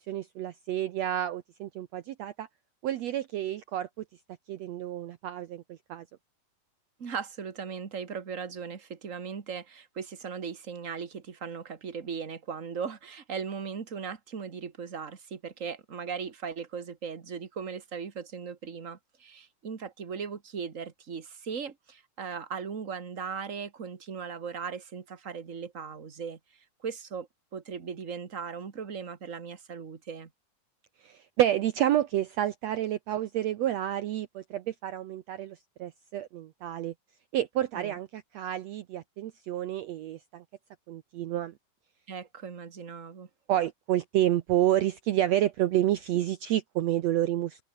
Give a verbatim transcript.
posizioni sulla sedia o ti senti un po' agitata, vuol dire che il corpo ti sta chiedendo una pausa in quel caso. Assolutamente, hai proprio ragione. Effettivamente questi sono dei segnali che ti fanno capire bene quando è il momento un attimo di riposarsi, perché magari fai le cose peggio di come le stavi facendo prima. Infatti volevo chiederti se, ehm, a lungo andare continua a lavorare senza fare delle pause. Questo potrebbe diventare un problema per la mia salute. Beh, diciamo che saltare le pause regolari potrebbe far aumentare lo stress mentale e portare Mh, anche a cali di attenzione e stanchezza continua. ecco immaginavo. Poi col tempo rischi di avere problemi fisici come dolori muscolari